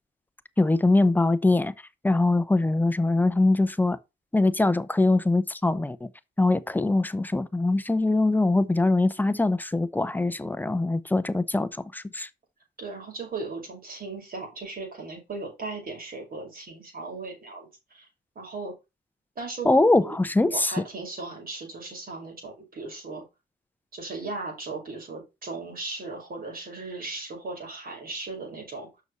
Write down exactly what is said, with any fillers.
有一个面包店，然后或者说什么，然后他们就说那个酵种可以用什么草莓，然后也可以用什么什么，好像甚至用这种会比较容易发酵的水果还是什么，然后来做这个酵种，是不是？对，然后就会有一种清香，就是可能会有带一点水果的清香味那样子。然后，但是哦，好神我还奇。挺喜欢吃，就是像那种，比如说，就是亚洲，比如说中式或者是日式或者韩式的那种